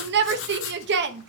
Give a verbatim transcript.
never see me again.